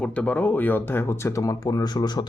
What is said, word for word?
পড়তে পারো। ওই অধ্যায় হচ্ছে তোমার পনেরো ষোলো সতেরো